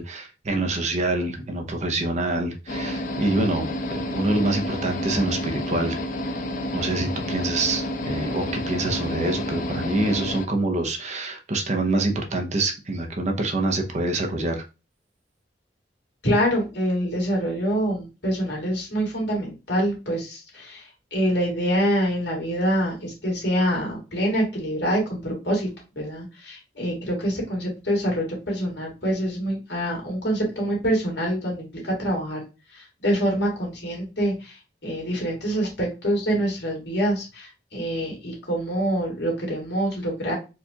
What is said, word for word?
en lo social, en lo profesional y bueno, uno de los más importantes en lo espiritual. No sé si tú piensas eh, o qué piensas sobre eso, pero para mí esos son como los, los temas más importantes en los que una persona se puede desarrollar. Claro, el desarrollo personal es muy fundamental, pues eh, la idea en la vida es que sea plena, equilibrada y con propósito, ¿verdad? Eh, creo que este concepto de desarrollo personal, pues es muy, ah, un concepto muy personal donde implica trabajar de forma consciente eh, diferentes aspectos de nuestras vidas eh, y cómo lo queremos lograr.